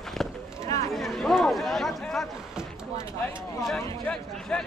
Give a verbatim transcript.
Check, check, check.